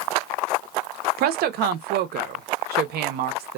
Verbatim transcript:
Presto con fuoco, Chopin marks the